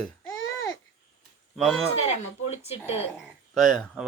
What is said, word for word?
പൊളിച്ചിട്ട്